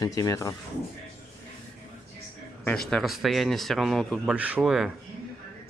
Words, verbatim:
сантиметров. Конечно, расстояние все равно тут большое.